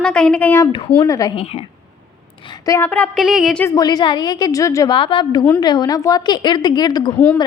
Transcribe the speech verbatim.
ना कहीं ना कहीं आप ढूंढ रहे हैं। तो यहाँ पर आपके लिए ये चीज़ बोली जा रही है कि जो जवाब आप ढूंढ रहे हो ना वो आपके इर्द गिर्द घूम